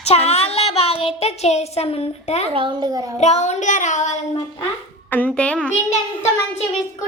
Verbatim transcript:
చాలా బాగా అయితే చేస్తామన్నమాట. రౌండ్ గా రౌండ్ గా రావాలన్నమాట. అంతే. పిండి ఎంత మంచి విసుకు